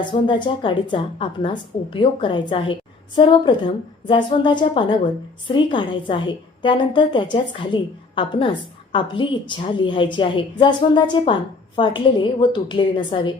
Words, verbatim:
जास्वंदाच्या काडीचा आपणास उपयोग करायचा आहे। सर्वप्रथम जास्वंदाच्या पानावर श्री काढायचा आहे। त्यानंतर त्याच्याच खाली आपणास आपली इच्छा लिहायची आहे। जास्वंदाचे पान फाटलेले व तुटलेले नसावे,